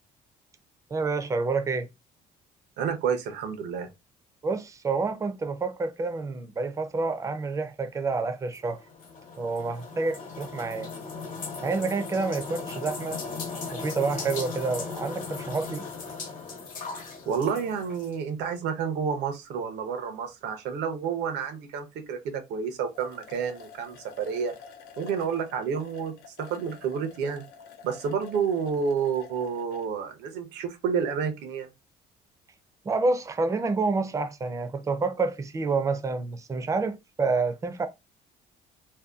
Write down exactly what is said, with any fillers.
يا باشا بقولك ايه. انا كويس الحمد لله. بص، هو انا كنت بفكر كده من بقالي فترة اعمل رحلة كده على اخر الشهر، ومحتاجك تروح معايا. عايز مكان كده ما يكونش زحمة وفيه طبيعة حلوة كده، عندك ترشيحات لي؟ والله يعني انت عايز مكان جوه مصر ولا بره مصر؟ عشان لو جوه انا عندي كام فكرة كده كويسة وكام مكان وكام سفرية ممكن اقول لك عليهم وتستفاد من خبرتي يعني. بس برضو لازم تشوف كل الاماكن يعني. لا بص، خلينا جوه مصر احسن. يعني كنت بفكر في سيوة مثلا، بس مش عارف آه، تنفع.